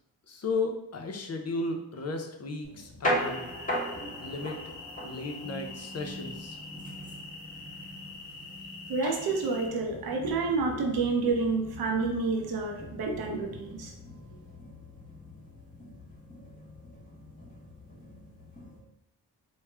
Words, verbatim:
So I schedule rest weeks and limit late night sessions. Rest is vital. I try not to game during family meals or bedtime routines.